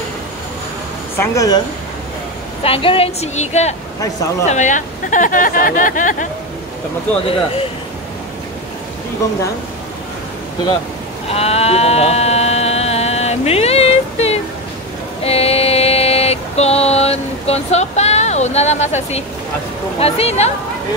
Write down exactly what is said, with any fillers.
三个人。三个人吃一个。太少了。怎么样？太少了。怎么做这个？避风塘。这个。啊 ，mira este, eh, con con sopa o nada más así. Así como. Así, ¿no?